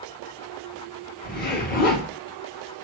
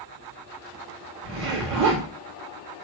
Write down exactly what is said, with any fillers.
(no speech)